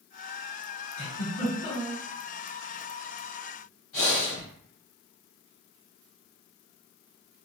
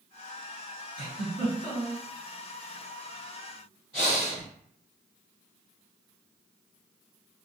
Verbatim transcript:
(no speech)